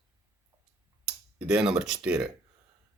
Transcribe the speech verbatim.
Ідея номер чотири.